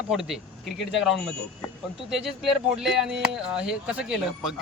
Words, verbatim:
फोडते क्रिकेटच्या ग्राउंड मध्ये, पण तू त्याचेच प्लेअर फोडले आणि हे कसं केलं?